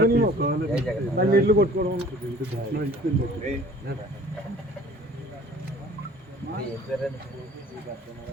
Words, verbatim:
నీళ్లు కొట్టుకోవడం